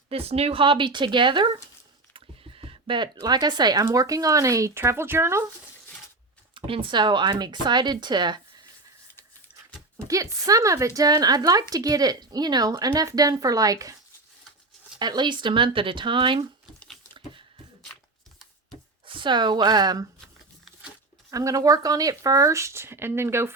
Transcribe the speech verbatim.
this new hobby together. But like I say, I'm working on a travel journal. And so I'm excited to get some of it done. I'd like to get it, you know, enough done for like at least a month at a time. So um, I'm going to work on it first and then go